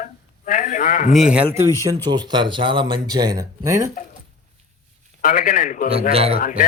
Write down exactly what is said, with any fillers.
నీ హెల్త్ విషయం చూస్తారు, చాలా మంచి ఆయన. జాగ్రత్త.